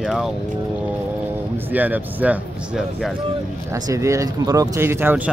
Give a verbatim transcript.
ومزيانه بزاف بزاف كاع الفيديو. اسيدي عيدك مبروك، تعيدي تعاود.